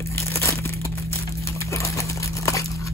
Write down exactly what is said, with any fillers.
(no speech)